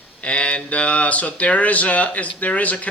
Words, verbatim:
And uh, so there is a is, there is a